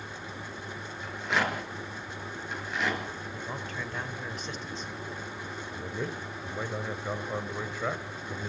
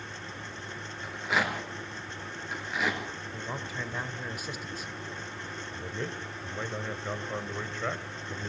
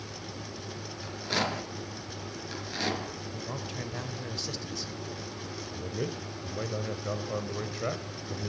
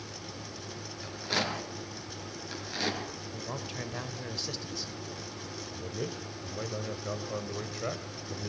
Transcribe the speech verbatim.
Don't turn down your assistance. Okay. You might not have gone on the right track.